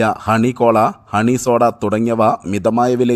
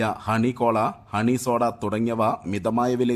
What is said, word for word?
honey കോള, honey soda തുടങ്ങിയവ മിതമായ വില